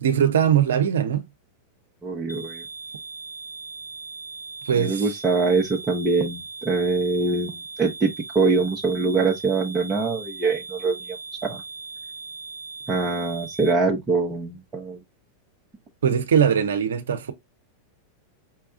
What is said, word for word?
disfrutábamos la vida, ¿no? Obvio, obvio. A mí me Pues gustaba eso también. Eh, el típico íbamos a un lugar así abandonado y ahí nos reuníamos a, a hacer algo. a- Pues es que la adrenalina está, fu-